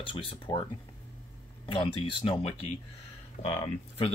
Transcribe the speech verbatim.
we support on the Snome Wiki. Um, for